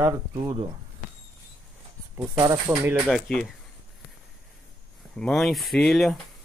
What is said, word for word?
Expulsaram tudo, ó. Expulsaram a família daqui. Mãe, filha.